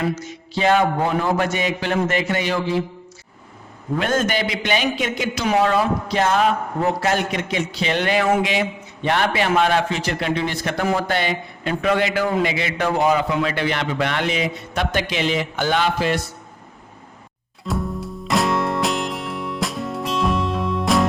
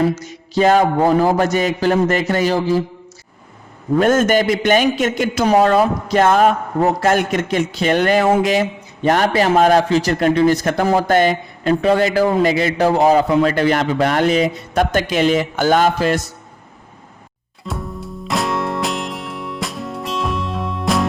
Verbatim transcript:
क्या वो नौ बजे एक फिल्म देख रही होगी? Will they be playing cricket tomorrow? क्या वो कल क्रिकेट खेल रहे होंगे? यहाँ पे हमारा फ्यूचर कंटिन्यूस खत्म होता है। इंट्रोगेटिव, नेगेटिव और अफर्मेटिव यहाँ पे बना लिए। तब तक के लिए अल्लाह हाफिज़।